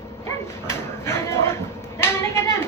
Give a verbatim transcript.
Dan. Dan, halika Dan.